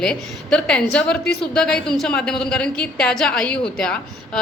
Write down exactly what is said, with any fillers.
तर त्यांच्यावरती सुद्धा काही तुमच्या माध्यमातून, कारण की त्या ज्या आई होत्या